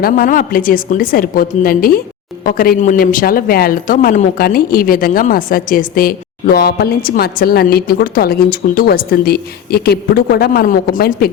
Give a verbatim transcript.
మనం అప్లై చేసుకుంటే సరిపోతుందండి. ఒక రెండు మూడు నిమిషాల వేళ్లతో మన ముఖాన్ని ఈ విధంగా మసాజ్ చేస్తే లోపల నుంచి మచ్చలను అన్నిటిని కూడా తొలగించుకుంటూ వస్తుంది. ఇక ఎప్పుడు కూడా మన ముఖం పైన